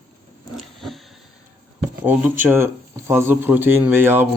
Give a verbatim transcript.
Oldukça fazla protein ve yağ